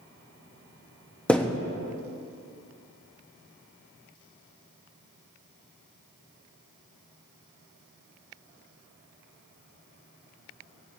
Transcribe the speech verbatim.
(no speech)